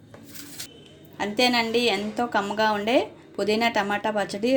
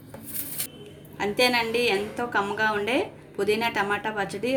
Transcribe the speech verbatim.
అంతేనండి, ఎంతో కమ్మగా ఉండే పుదీనా టమాటా పచ్చడి